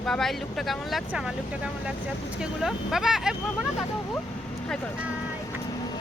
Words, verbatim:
বাবা এই লুকটা কেমন লাগছে, আমার লুকটা কেমন লাগছে, আর পুচকেগুলো বাবা মনে কাটো বাবু হাই করো।